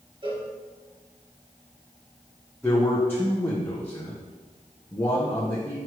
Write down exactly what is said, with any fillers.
There were two windows in it, one on the east